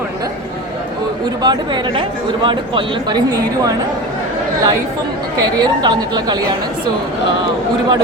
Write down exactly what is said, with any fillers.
ഉണ്ട്. ഒരുപാട് പേരുടെ ഒരുപാട് കൊല്ലം പറയും നീരുമാണ്, ലൈഫും കരിയറും കളഞ്ഞിട്ടുള്ള കളിയാണ്. സോ ഒരുപാട്